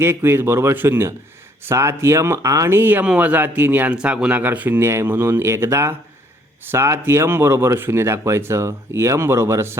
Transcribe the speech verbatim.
एकवीस बरोबर शून्य. सात यम आणि यम वजा तीन यांचा गुणाकार शून्य आहे म्हणून एकदा सात यम बरोबर शून्य दाखवायचं. यम बरोबर